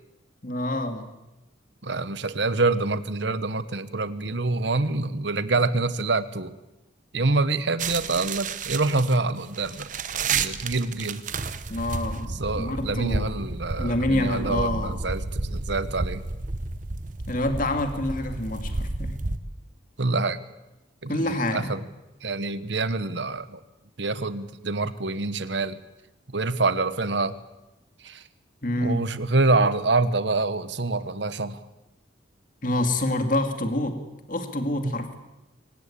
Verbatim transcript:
اه. لا مش هتلاقيها في جارد مارتن. جارد مارتن الكرة بتجيله واحد ويرجع لك لنفس اللاعب اتنين. يوم ما بيحب يتألق يروح رافعها على قدام بقى، تجيله بجيله. اه بس هو برضه. لامين يامال. لامين لامين يامال يامال دوت أنا اه. زعلت زعلت عليه. الواد ده عمل كل حاجة في الماتش حرفيا. كل حاجة. كل حاجة. أخد يعني بيعمل، بياخد دي ماركو يمين شمال ويرفع لرافينها. امم. ومش غير العر- عارضة بقى وسومر الله يسامحه. اه السمر ده اخطبوط اخطبوط حرفيا.